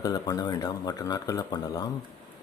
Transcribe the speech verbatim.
நாட்களில் பண்ண வேண்டாம், மற்ற நாட்களில் பண்ணலாம்.